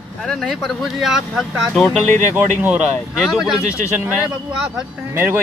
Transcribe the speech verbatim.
अरे नहीं प्रभु जी, आप भक्त। टोटली रिकॉर्डिंग हो रहा है, ये दो पुलिस स्टेशन में। बाबू आप भक्त हैं, मेरे को